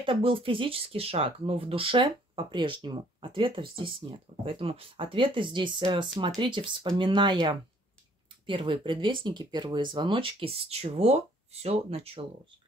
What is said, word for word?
Это был физический шаг, но в душе по-прежнему ответов здесь нет. Поэтому ответы здесь смотрите, вспоминая первые предвестники, первые звоночки, с чего все началось.